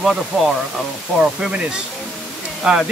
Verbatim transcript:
Water for uh, for a few minutes. Uh,